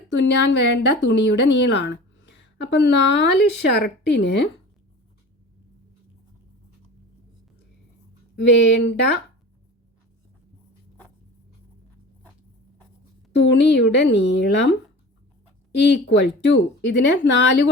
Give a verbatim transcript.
തുന്നാൻ വേണ്ട തുണിയുടെ നീളമാണ്. അപ്പം നാല് ഷർട്ടിന് വേണ്ട തുണിയുടെ നീളം ഈക്വൽ ടു, ഇതിനെ നാല്